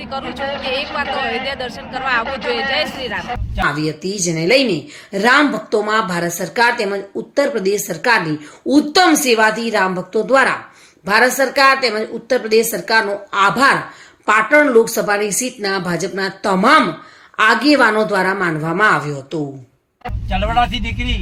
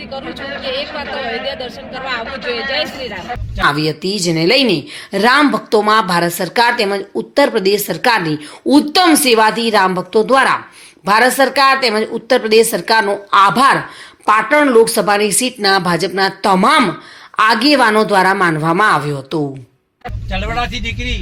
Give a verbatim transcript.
કરું છું કે એકવાર તો અયોધ્યા દર્શન કરવા આવવું જોઈએ. જય શ્રી રામ આવી હતી, જેને લઈને રામ ભક્તોમાં ભારત સરકાર તેમજ ઉત્તર પ્રદેશ સરકારની ઉત્તમ સેવાથી રામ ભક્તો દ્વારા ભારત સરકાર તેમજ ઉત્તર પ્રદેશ સરકારનો આભાર પાટણ લોકસભાની સીટના ભાજપના તમામ આગેવાનો દ્વારા માનવામાં આવ્યો હતો. ચલવડાથી દીકરી